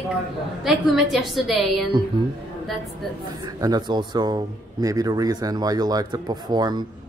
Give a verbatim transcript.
Like we met yesterday, and mm-hmm. that's, that's... And that's also maybe the reason why you like to perform